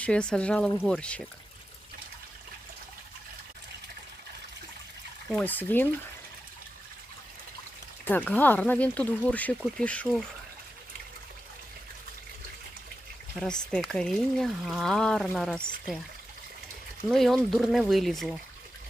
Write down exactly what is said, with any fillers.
що я саджала в горщик. Ось він. Так, гарно він тут в горщику пішов. Росте коріння, гарно росте. Ну і он дурне вилізло.